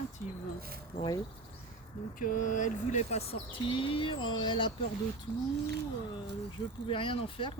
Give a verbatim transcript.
Oui. Donc euh, elle voulait pas sortir, euh, elle a peur de tout, euh, je pouvais rien en faire.